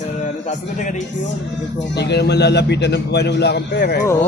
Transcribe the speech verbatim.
Ano sabi ko na ganito yun? Hindi ka naman lalapitan ng buwan na wala kang pera eh. Oo.